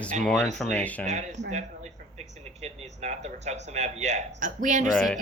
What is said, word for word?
There's and more honestly, information. That is right. definitely from fixing the kidneys, not the rituximab yet. Uh, we understand. Right.